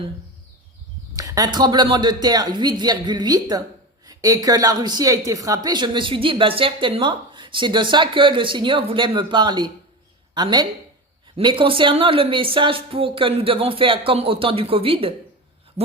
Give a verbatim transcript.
un tremblement de terre huit virgule huit et que la Russie a été frappée, je me suis dit, bah certainement, c'est de ça que le Seigneur voulait me parler. Amen. Mais concernant le message pour que nous devons faire comme au temps du Covid,